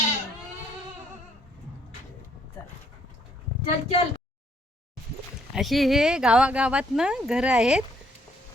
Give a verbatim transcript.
चल चल. अशी हे गावागावात ना घरं आहेत